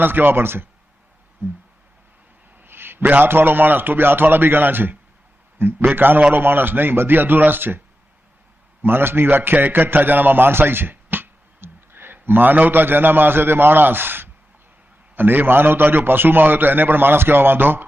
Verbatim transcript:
માણસ કેવા પડશે? બે હાથવાળો માણસ તો બે હાથવાળા બી ઘણા છે, બે કાનવાળો માણસ નહીં, બધી અધુરાશ છે. માણસની વ્યાખ્યા એક જ થાય જેનામાં માણસાઈ છે. માનવતા જેનામાં હશે તે માણસ, અને એ માનવતા જો પશુમાં હોય તો એને પણ માણસ કહેવા વાંધો